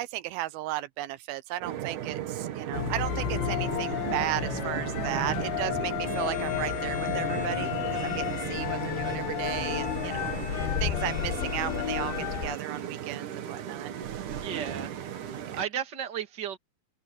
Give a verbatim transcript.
I think it has a lot of benefits. I don't think it's, you know, I don't think it's anything bad as far as that. It does make me feel like I'm right there with everybody because I'm getting to see what they're doing every day and, you know, things I'm missing out when they all get together on weekends and whatnot. Yeah. I definitely feel